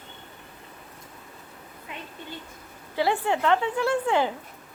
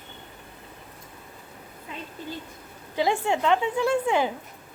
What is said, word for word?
চলে এসছে, তাড়াতাড়ি চলে এসছে।